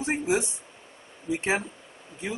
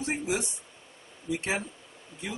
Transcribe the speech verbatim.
Using this, we can give